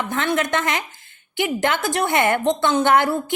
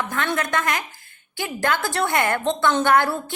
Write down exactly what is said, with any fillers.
सावधान करता है कि डक जो है वो कंगारू की